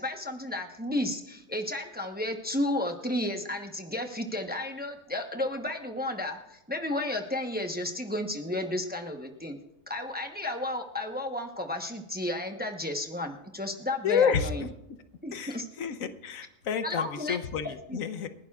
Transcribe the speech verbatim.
buy something that at least a child can wear two or three years and it will get fitted. And you know, they, they will buy the one that maybe when you're ten years, you're still going to wear those kind of a thing. I, I knew I wore, I wore one cover shoe till I entered J S one. It was that very annoying. Parents can be so funny.